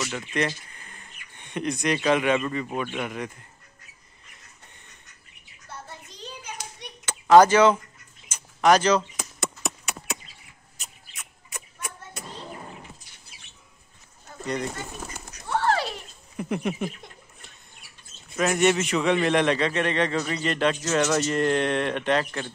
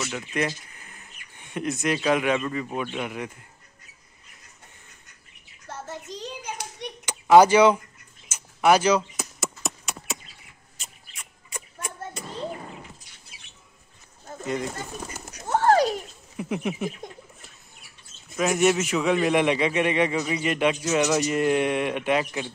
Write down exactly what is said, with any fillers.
डरते हैं, इसे कल रैबिट भी बहुत डर रहे थे। बाबा जी ये देखो, आ जाओ आ जाओ। बाबा जी ये देखो फ्रेंड्स, ये भी शुगर मेला लगा करेगा क्योंकि ये डक जो है ना ये अटैक कर